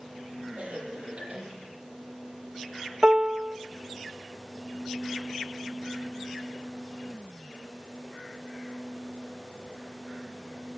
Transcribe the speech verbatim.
(no speech)